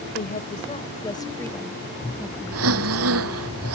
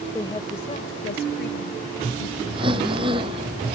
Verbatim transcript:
They have this, oh, less freedom.